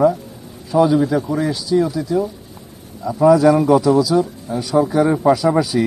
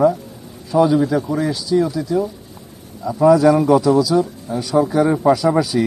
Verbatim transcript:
সহযোগিতা করে এসেছি অতীতেও। আপনারা জানেন গত বছর সরকারের পাশাপাশি